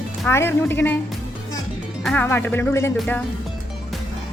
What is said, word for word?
ആരെറിഞ്ഞു പൊട്ടിക്കണേ? ആ വാട്ടർ ബലൂണിൻ്റെ ഉള്ളിൽ എന്തുട്ടാ?